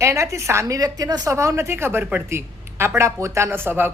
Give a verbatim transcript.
એનાથી સામી વ્યક્તિનો સ્વભાવ નથી ખબર પડતી, આપણા પોતાનો સ્વભાવ